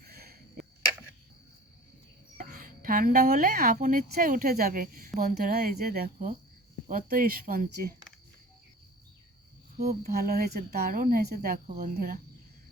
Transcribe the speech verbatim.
ঠান্ডা হলে আপন ইচ্ছায় উঠে যাবে। বন্ধুরা এই যে দেখো কত স্পঞ্জি, খুব ভালো হয়েছে, দারুণ হয়েছে। দেখো বন্ধুরা